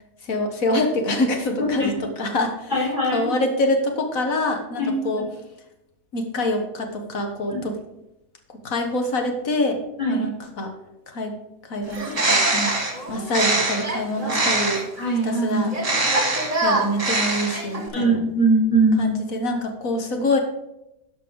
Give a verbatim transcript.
世話、世話っていうか、なんかその家事とかはいはい。追われてるとこから、なんかこう、みっかよっかとか、こう、と、こう解放されて、まあなんはい。か、海、海外とか、まあ、マッサージ行ったり、買い物したり、ひたはいはい。すら部屋で寝てもいいし、みうんうたいなんうん。感じで、なんかこう、すごい、